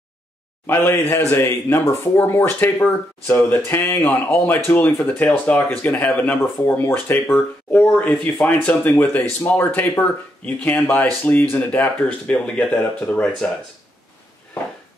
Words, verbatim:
My lathe has a number four Morse taper, so the tang on all my tooling for the tailstock is going to have a number four Morse taper. Or if you find something with a smaller taper, you can buy sleeves and adapters to be able to get that up to the right size.